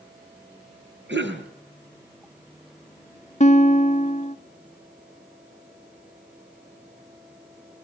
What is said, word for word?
(no speech)